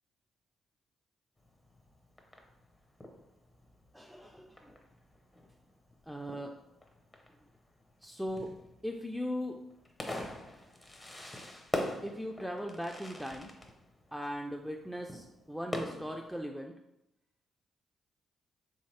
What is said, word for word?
Uh, so if you if you travel back in time and witness one historical event,